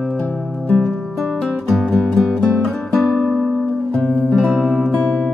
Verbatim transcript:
(no speech)